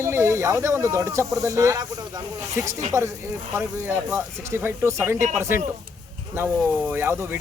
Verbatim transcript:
ಇಲ್ಲಿ ಯಾವುದೇ ಒಂದು ದೊಡ್ಡ ಚಪ್ಪರದಲ್ಲಿ ಸಿಕ್ಸ್ಟಿ ಪರ್ ಅಥವಾ sixty five to seventy percent ನಾವು ಯಾವುದು